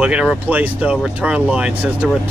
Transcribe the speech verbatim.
We're going to replace the return line since the return